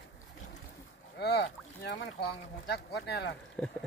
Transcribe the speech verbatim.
เออเนี่ยมันของหูจักกดแน่ล่ะ